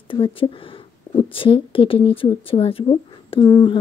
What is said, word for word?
দেখতে পাচ্ছ উচ্ছে কেটে নিয়েছি, উচ্ছে ভাজবো তো নুন